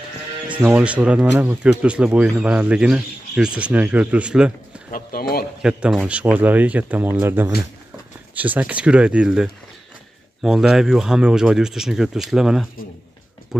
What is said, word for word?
Sinab olishaveradi mana bu ko'rib turibsizlar bo'yini, balandligini, yuz turishini ham ko'rib turibsizlar. Katta mol. Katta mol, ishqibozlarga katta mollardan mana. Ichi sakkiz kurak deyildi. Molda aybi yo'q, hamma yo'q joyda yuz turishini ko'rib turibsizlar mana.